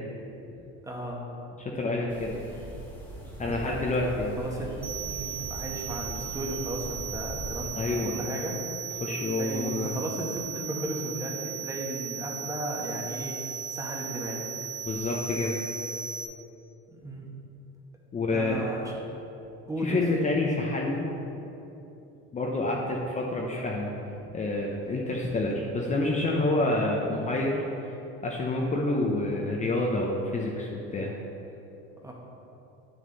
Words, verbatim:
اه شاطر عينك كده. انا لحد دلوقتي خلاص انت تبقى عايش مع الستوري خلاص وانت ترانس ايوه كل حاجه، تخش تلاقي انت جوه. خلاص الفيلم خلص ومش عارف ايه، تلاقي القفله يعني ايه سحلت دماغك. بالظبط كده. مم. وفي انا ش- قول يا فيلم سيدي. تاني سحلني برضو، قعدت فترة مش فاهمه، انترستيلر. بس ده مش عشان هو محير، عشان هو كله آه، رياضة وفيزيكس وبتاع. اه